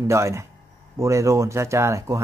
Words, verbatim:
đợi này bolero cha cha này cô